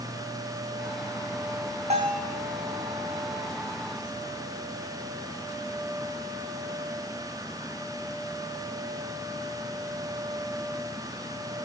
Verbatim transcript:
(no speech)